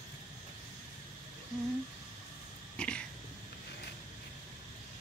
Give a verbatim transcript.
Hmm.